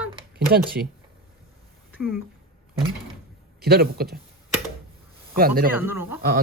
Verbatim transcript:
괜찮지? 등... 응? 기다려 볼거자. 왜 안 내려가? 안 들어가? 아,